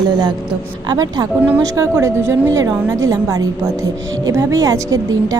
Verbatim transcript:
ভালো লাগতো। আবার ঠাকুর নমস্কার করে দুজন মিলে রওনা দিলাম বাড়ির পথে। এভাবেই আজকের দিনটা